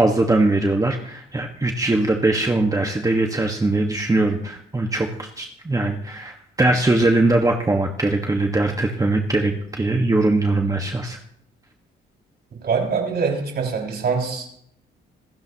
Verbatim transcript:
fazladan veriyorlar. Yani üç yılda beşe on dersi de geçersin diye düşünüyorum. Onu çok yani ders özelinde bakmamak gerek, öyle dert etmemek gerek diye yorumluyorum ben şahsen. Galiba bir de hiç mesela lisans